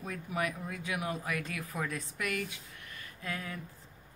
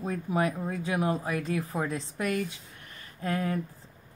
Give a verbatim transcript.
with my original I D for this page, and